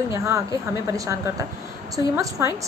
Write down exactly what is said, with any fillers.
यहाँ आके हमें परेशान करता है. सो ही मस्ट फाइंड